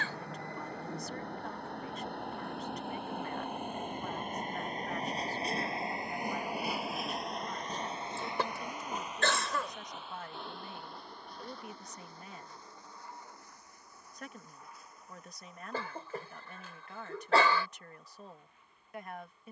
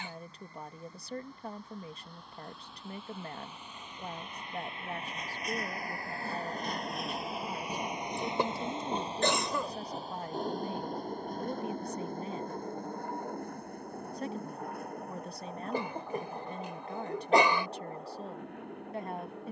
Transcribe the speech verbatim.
down into a body at a certain conformation of parts to make a mat that matches or So continuing with this process of buying and mating, will it be the same man? Secondly, or the same animal without any regard to its immaterial soul? I have